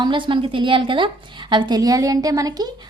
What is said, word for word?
Formulas మనకి తెలియాలి కదా. అవి తెలియాలి అంటే మనకి